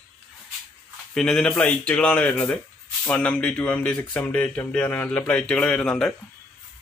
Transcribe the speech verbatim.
പിന്നെ ഇതിൻ്റെ പ്ലേറ്റുകളാണ് വരുന്നത്. One M D to M D six M D eight M D അങ്ങനെയുള്ള പ്ലേറ്റുകൾ വരുന്നുണ്ട്.